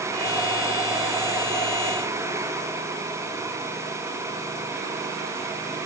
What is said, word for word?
(no speech)